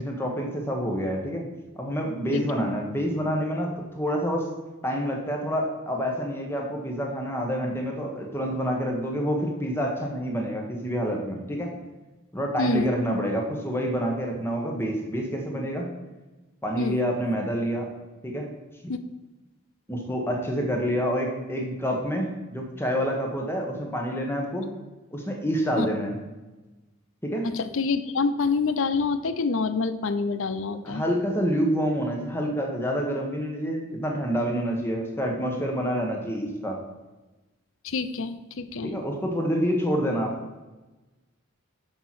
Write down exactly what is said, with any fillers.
इसमें क्रॉपिंग से सब हो गया है, ठीक है। अब हमें बेस ठीक है। बनाना है। बेस बनाने में ना तो थोड़ा सा बस टाइम लगता है थोड़ा। अब ऐसा नहीं है कि आपको पिज्ज़ा खाना है आधे घंटे में तो तुरंत बना के रख दोगे, वो फिर पिज्ज़ा अच्छा नहीं बनेगा किसी भी हालत में, ठीक है। थोड़ा टाइम लेके हम्म। रखना पड़ेगा आपको, सुबह ही बना के रखना होगा। बेस बेस कैसे बनेगा? पानी हम्म। लिया आपने, मैदा लिया, ठीक है, हम्म। उसको अच्छे से कर लिया, और एक एक कप में, जो चाय वाला कप होता है, उसमें पानी लेना है आपको, उसमें ईस्ट डाल हम्म। देना है, ठीक है। अच्छा, तो ये गर्म पानी में डालना होता है कि नॉर्मल पानी में डालना होता है? हल्का सा ल्यूक वार्म होना चाहिए, हल्का सा, ज्यादा गर्म भी नहीं चाहिए, इतना ठंडा भी नहीं होना चाहिए, उसका एटमोसफेयर बना रहना चाहिए इसका, ठीक है। ठीक है। ठीक है। उसको थोड़ी देर के लिए छोड़ देना आप।